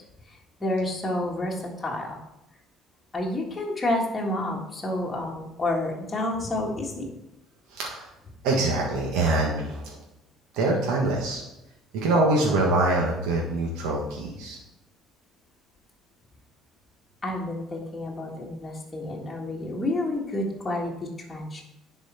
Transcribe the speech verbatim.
They're so versatile. Uh, you can dress them up so um, or down so easily. Exactly, and they're timeless. You can always rely on a good neutral piece. I've been thinking about investing in a really, really good quality trench